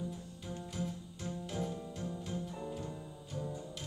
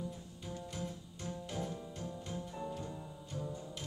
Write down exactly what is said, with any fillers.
(no speech)